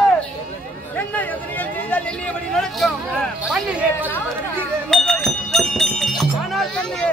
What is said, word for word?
என்ன எதிரிகள் செய்தால் எண்ணியபடி நடக்கும். ஆனால்